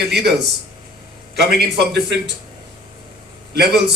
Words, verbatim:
leaders coming in from different levels